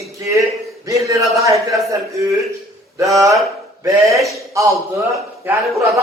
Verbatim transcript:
iki, bir lira daha eklersen üç, dört, beş, altı. Yani burada